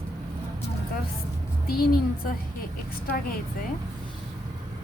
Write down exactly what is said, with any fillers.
तर तीन इंच हे एक्स्ट्रा घ्यायचं आहे.